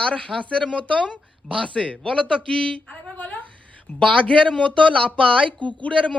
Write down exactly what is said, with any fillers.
আর হাঁসের মতন ভাসে, বলো তো কি? বাঘের মতো লাপায়, কুকুরের